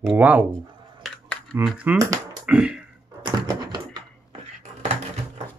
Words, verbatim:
Wow. Mm-hmm.